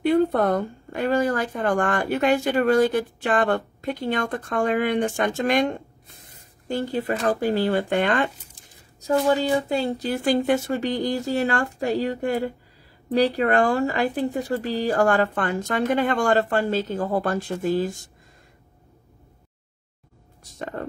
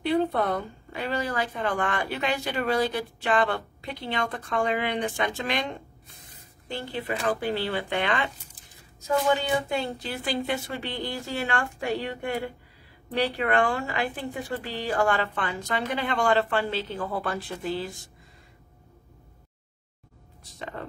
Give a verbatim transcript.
Beautiful. I really like that a lot. You guys did a really good job of picking out the color and the sentiment. Thank you for helping me with that. So what do you think? Do you think this would be easy enough that you could make your own? I think this would be a lot of fun. So I'm going to have a lot of fun making a whole bunch of these. So